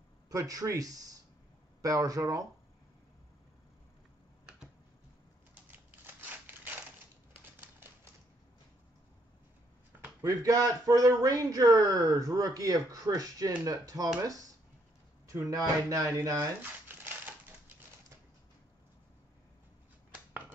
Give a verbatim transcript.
Patrice Bergeron. We've got for the Rangers, rookie of Christian Thomas to nine ninety-nine.